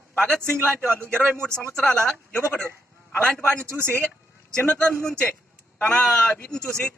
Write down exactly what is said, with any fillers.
భగత్ సింగ్ లాంటి వాళ్ళు ఇరవై మూడు సంవత్సరాల యువకుడు అలాంటి వాడిని చూసి చిన్నతనం నుంచే తన వీటిని చూసి